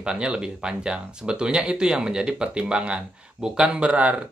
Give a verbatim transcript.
lebih panjang. Sebetulnya itu yang menjadi pertimbangan. Bukan berarti